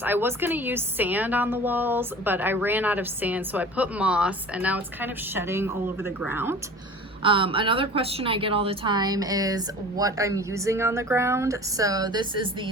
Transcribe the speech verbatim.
I was gonna use sand on the walls, but I ran out of sand, so I put moss, and now it's kind of shedding all over the ground. Um, another question I get all the time is what I'm using on the ground. So this is the